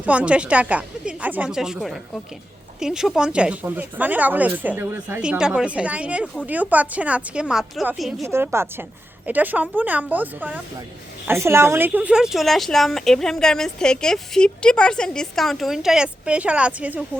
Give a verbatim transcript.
পঞ্চাশ টাকা। আচ্ছা পঞ্চাশ করে, ওকে তিনশো পঞ্চাশ মানে ডাবল এক্সেল, তিনটা করে সাইজ। লাইনের হুডিও পাচ্ছেন আজকে মাত্র তিন ভিতরে পাচ্ছেন, এটা সম্পূর্ণ এমবোস করা। আসসালামু আলাইকুম স্যার, চলে আসলাম এব্রাহিম গার্মেন্টস থেকে fifty percent discount winter special আজকে